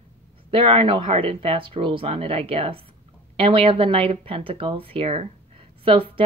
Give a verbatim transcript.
There are no hard and fast rules on it, I guess. And we have the Knight of Pentacles here. So